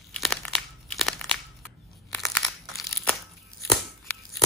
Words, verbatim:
(no speech)